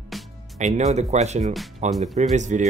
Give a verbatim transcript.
I know the question on the previous video